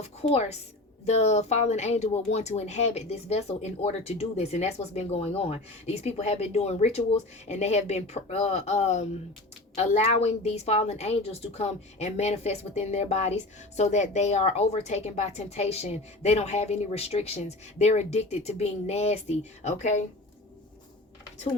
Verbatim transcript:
of course, the fallen angel will want to inhabit this vessel in order to do this. And that's what's been going on. These people have been doing rituals, and they have been uh, um, allowing these fallen angels to come and manifest within their bodies so that they are overtaken by temptation. They don't have any restrictions. They're addicted to being nasty. Okay.